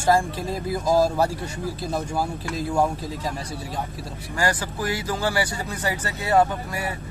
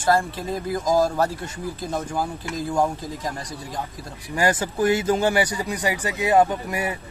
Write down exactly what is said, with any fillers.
Time के लिए भी और वादी कश्मीर के नौजवानों के लिए, युवाओं के लिए क्या मैसेज रहेगा आपकी तरफ से? मैं सबको यही दूंगा मैसेज अपनी साइड से कि आप अपने